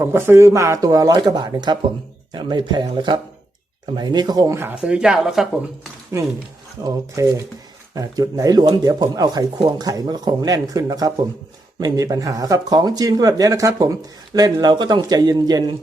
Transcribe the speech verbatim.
ผมก็ซื้อมาตัวร้อยกว่าบาทนึงครับผมไม่แพงเลยครับสมัยนี้ก็คงหาซื้อยากแล้วครับผมนี่โอเคจุดไหนหลวมเดี๋ยวผมเอาไขควงไขมันก็คงแน่นขึ้นนะครับผมไม่มีปัญหาครับของจีนก็แบบนี้นะครับผมเล่นเราก็ต้องใจเย็น